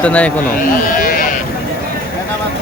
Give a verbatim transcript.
তো নাই কোনো